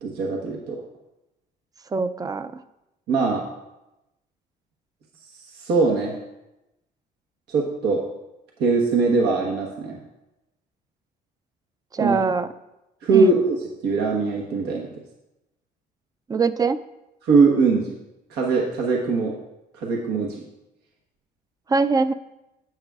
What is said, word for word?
どちらかというと。そうか。まあ、そうね。ちょっと手薄めではありますね。じゃあ、風雲児っていうラーメン屋行ってみたいんです。もう一回言って。風雲児。風、風雲、風雲児。はいはいはい。